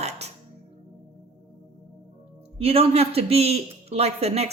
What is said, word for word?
You don't have to be like the next